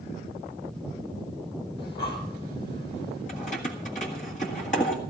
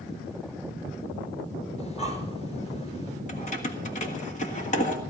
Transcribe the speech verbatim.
(no speech)